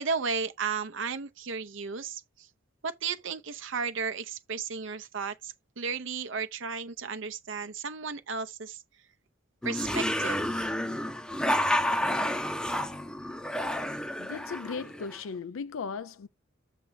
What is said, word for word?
the way, um, I'm curious. What do you think is harder, expressing your thoughts clearly or trying to understand someone else's perspective? That's a great question because